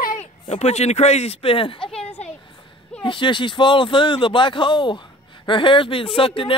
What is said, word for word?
hurts. I'll put you in the crazy spin. Okay, this hurts. Here. You sure she's falling through the black hole? Her hair's being sucked in there.